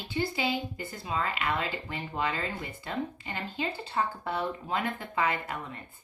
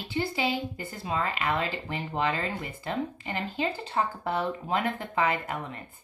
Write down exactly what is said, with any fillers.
Tuesday, this is Maura Allard at Wind, Water, and Wisdom, and I'm here to talk about one of the five elements.